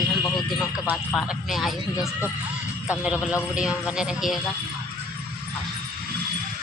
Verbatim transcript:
हम बहुत दिनों के बाद पार्क में आई हूँ दोस्तों, तब मेरे ब्लॉग वीडियो में बने रहिएगा।